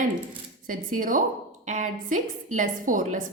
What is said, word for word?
Set zero, add six, less four, less